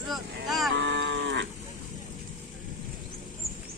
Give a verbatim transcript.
Look, God.